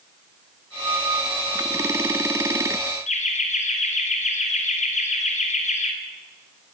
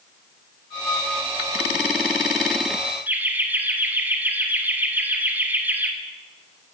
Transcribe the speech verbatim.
(no speech)